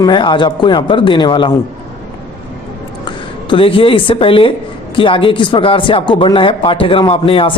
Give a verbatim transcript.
मैं आज आपको यहाँ पर देने वाला हूँ। तो देखिए, इससे पहले कि आगे किस प्रकार से आपको बढ़ना है, पाठ्यक्रम आपने यहाँ से